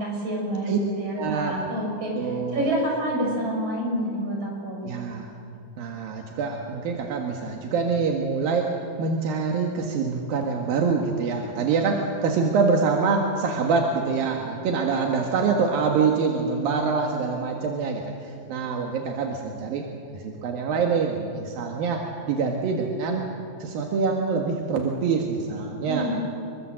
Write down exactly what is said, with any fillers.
Kasih yang baik gitu ya, Iya, Kak. Oke, betul. kira-kira Kakak ada saran lain nggak nih buat aku? Ya. Nah, juga mungkin Kakak bisa juga nih mulai mencari kesibukan yang baru gitu ya. Tadi ya kan kesibukan bersama sahabat gitu ya. Mungkin ada daftarnya tuh A, B, C, nonton bareng lah segala macamnya gitu. Nah, mungkin Kakak bisa cari kesibukan yang lain nih. Misalnya diganti dengan sesuatu yang lebih produktif, misalnya Mhm.